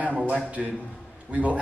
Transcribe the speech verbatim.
I am elected, we will